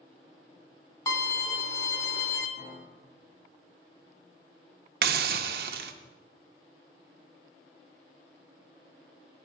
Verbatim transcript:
(no speech)